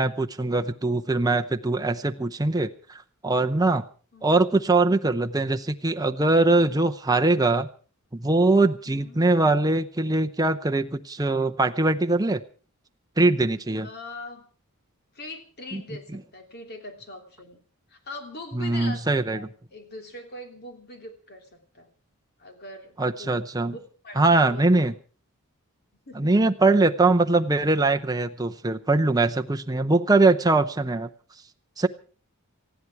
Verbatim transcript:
मैं पूछूंगा फिर तू, फिर मैं, फिर तू, ऐसे पूछेंगे। और ना, और कुछ और भी कर लेते हैं, जैसे कि अगर जो हारेगा वो जीतने वाले के लिए क्या करे, कुछ पार्टी वार्टी कर ले, ट्रीट देनी चाहिए। ट्रीट ट्रीट दे सकता है, ट्रीट एक अच्छा ऑप्शन है। अब बुक भी हम्म, दिला सही सकता रहेगा। है, एक दूसरे को एक बुक भी गिफ्ट कर सकता है अगर अच्छा वो अच्छा। बुक पढ़ता हाँ, है नहीं तो। नहीं, नहीं मैं पढ़ लेता हूँ, मतलब मेरे लायक रहे तो फिर पढ़ लूंगा, ऐसा कुछ नहीं है, बुक का भी अच्छा ऑप्शन है यार। सही।